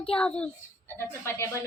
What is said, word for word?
चपात्या बनव.